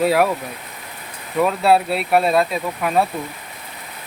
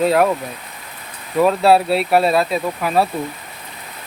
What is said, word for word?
આવો ભાઈ, જોરદાર ગઈકાલે રાતે તોફાન હતું